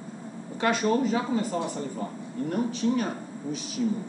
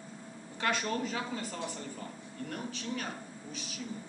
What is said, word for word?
o cachorro já começava a salivar e não tinha o estímulo.